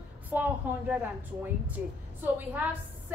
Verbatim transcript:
four hundred twenty. So we have